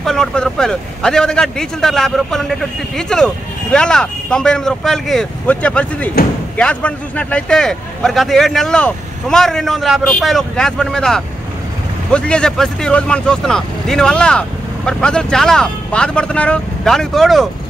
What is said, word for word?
నూట పది రూపాయలు. అదేవిధంగా డీజిల్ ధరలు యాభై రూపాయలు ఉండేటువంటి డీజిల్ ఈవేళ తొంభై ఎనిమిది రూపాయలకి వచ్చే పరిస్థితి. గ్యాస్ బండ్ చూసినట్లయితే మరి గత ఏడు నెలల్లో సుమారు రెండు వందల యాభై రూపాయలు ఒక గ్యాస్ బండ్ మీద వసూలు చేసే పరిస్థితి ఈరోజు మనం చూస్తున్నాం. దీనివల్ల మరి ప్రజలు చాలా బాధపడుతున్నారు. దానికి తోడు